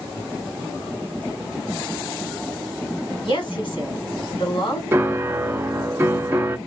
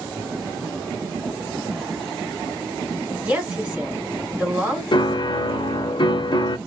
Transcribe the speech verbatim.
Yes, he said, the love